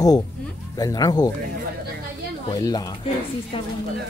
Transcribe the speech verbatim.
¿Naranjo? ¿El naranjo? Pues la... Sí, está bonito.